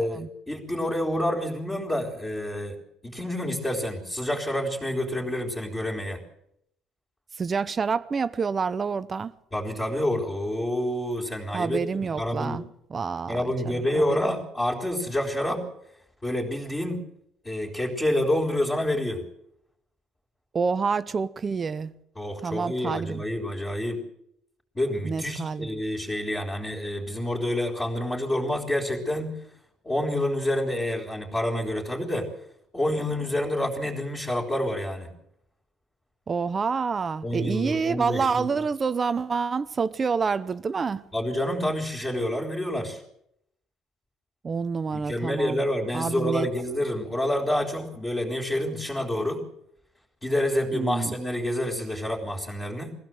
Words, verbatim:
İlk gün oraya uğrar mıyız bilmiyorum da e, ikinci gün istersen sıcak şarap içmeye götürebilirim seni göremeye. Sıcak şarap mı yapıyorlar la orada? Tabii tabii orada. Oo, sen ayıp Haberim ettin. yok la. Arabın, Vay arabın göbeği canına. ora artı sıcak şarap böyle bildiğin e, kepçeyle dolduruyor sana veriyor. Oha çok iyi. Çok çok Tamam iyi Talibim. acayip acayip. Ve Net müthiş Talibim. e, şeyli yani hani e, bizim orada öyle kandırmacı da olmaz gerçekten on yılın üzerinde eğer hani parana göre tabii de on yılın üzerinde rafine edilmiş şaraplar var yani. Oha. on E yıldır iyi. on beş Vallahi yıldır. alırız o zaman. Satıyorlardır değil mi? Tabii canım tabii şişeliyorlar veriyorlar. On numara Mükemmel yerler tamam. var. Ben size Abi oraları net. gezdiririm. Oralar daha çok böyle Nevşehir'in dışına doğru. Gideriz hep bir Hmm. mahzenleri gezeriz sizle şarap mahzenlerini.